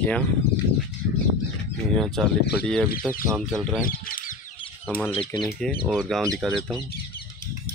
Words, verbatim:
भट्टियाँ यहाँ चाली पड़ी है, अभी तक काम चल रहा है, सामान लेके नहीं किए। और गांव दिखा देता हूँ।